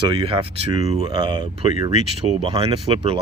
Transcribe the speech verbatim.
So you have to uh, put your reach tool behind the flipper